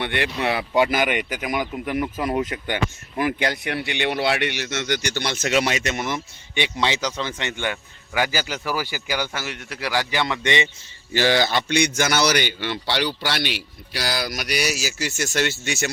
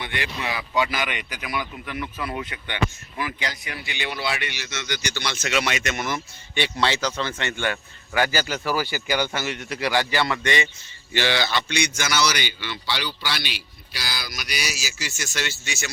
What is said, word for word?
म्हणजे पडणार आहे, त्याच्यामुळे तुमचं नुकसान होऊ शकतं. म्हणून कॅल्शियमची लेवल वाढलेली नंतर ते तुम्हाला सगळं माहीत आहे, म्हणून एक माहीत असं मी सांगितलं. राज्यातल्या सर्व शेतकऱ्याला सांगू इच्छितो की राज्यामध्ये आपली जनावरे पाळीव प्राणी म्हणजे एकवीस ते सव्वीस डिसेंबर